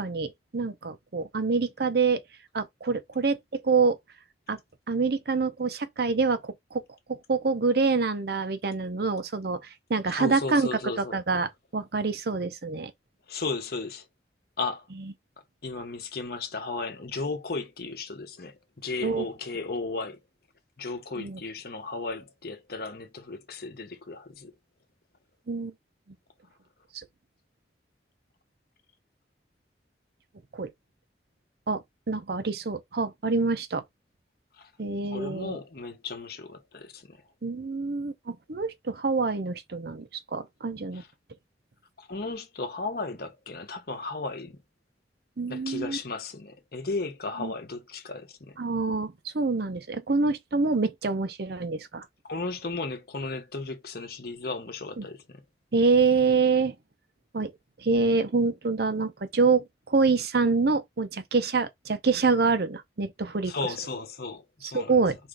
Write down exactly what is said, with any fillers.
かになんかこう、アメリカで、あ、これ、これってこう、あ、アメリカのこう社会ではこ、こ、こ、こここグレーなんだみたいなのを、その、なんか肌そうそう感そう覚とそうそう。かがわかりそうですね。そうです、そうです。あ、えー今見つけました。ハワイのジョー・コイっていう人ですね。お、ジェイオーケーオーワイ。ジョー・コイっていう人のハワイってやったらネットフリックスで出てくるはず。うん、すごい。あ、なんかありそう。あ、ありました。えこれー、もめっちゃ面白かったですね。うーん、あ、この人ハワイの人なんですか？あ、じゃなくて。この人ハワイだっけな、多分ハワイうーな気がん、しますね。エルエーかハワイどっちかですね。ああ、そうなんです。え、この人もめっちゃ面白いんですか？この人もね、このネットフリックスのシリーズは面白かったですね。ええはい。ええ本当だ。なんか、ジョーコイさんのもうジャケ写、ジャケ写があるな。ネットフリックそうス。そうそう。すそうなんでごすい。よ。